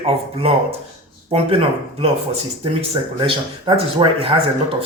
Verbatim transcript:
of blood, pumping of blood for systemic circulation. That is why it has a lot of